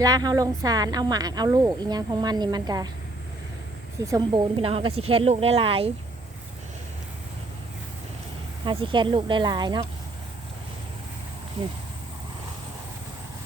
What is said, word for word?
เวลาเฮาลงสารเอาหมากเอาลูกอีกอย่างของมันนี่มันก็สีสมบูรณ์พี่น้องเขาก็สีแค่ลูกได้หลายเขาสีแค่ลูกได้หลายเนาะ